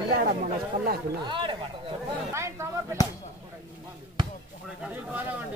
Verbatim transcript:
మన